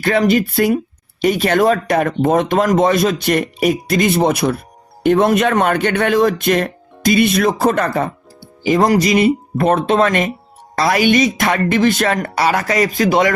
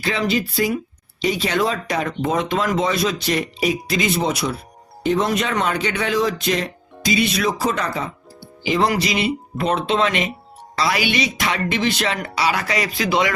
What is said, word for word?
বিক্রমজিৎ সিং এই খেলোয়াড়টার বর্তমান বয়স হচ্ছে একত্রিশ বছর এবং যার মার্কেট ভ্যালু হচ্ছে তিরিশ লক্ষ টাকা এবং যিনি বর্তমানে I league third division আরাকা FC দলের